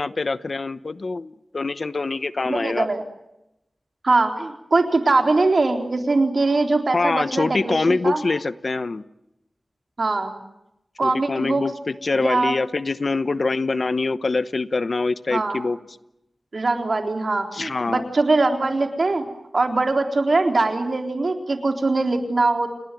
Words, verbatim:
यहाँ पे रख रहे हैं उनको, तो डोनेशन तो उन्हीं के काम आएगा। हाँ, कोई किताबें ले लें जैसे इनके लिए जो पैसा हाँ छोटी कॉमिक बुक्स ले सकते हैं हम। हाँ छोटी कॉमिक बुक्स पिक्चर वाली, या फिर जिसमें उनको ड्राइंग बनानी हो, कलर फिल करना हो, इस टाइप की बुक्स, रंग वाली। हाँ, हाँ बच्चों के रंग वाली लेते हैं, और बड़े बच्चों के लिए डायरी ले लेंगे कि कुछ उन्हें लिखना हो